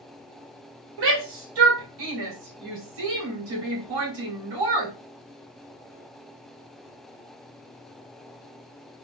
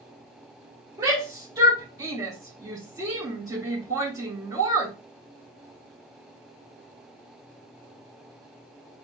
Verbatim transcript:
Mister Penis, you seem to be pointing north.